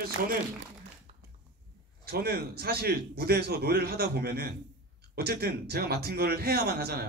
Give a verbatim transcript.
저는 저는 사실 무대에서 노래를 하다 보면은 어쨌든 제가 맡은 걸 해야만 하잖아요.